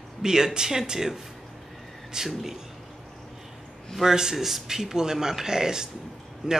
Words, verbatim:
be attentive to me versus people in my past never